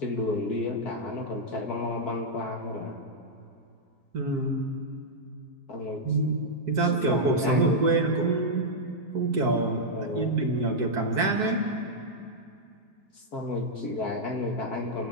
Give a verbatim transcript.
trên đường đi á, cá nó còn chạy băng băng băng qua mà, Ừ. xong rồi Thực ra kiểu cuộc sống ở anh. quê nó cũng cũng kiểu ờ, yên bình nhờ, kiểu cảm giác ấy. Xong rồi chị gái anh với cả anh còn